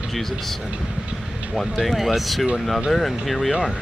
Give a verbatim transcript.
Jesus, and one thing led to another, and here we are.